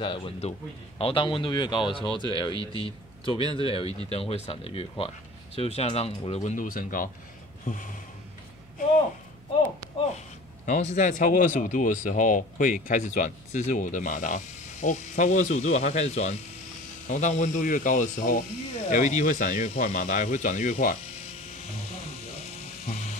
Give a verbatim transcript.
的温度。然后当温度越高的时候，这个 L E D 左边的这个 L E D 灯会闪得越快，所以我现在让我的温度升高。哦哦哦！然后是在超过二十五度的时候会开始转，这是我的马达。哦，超过二十五度了，它开始转。然后当温度越高的时候 ，L E D 会闪得越快，马达也会转得越快。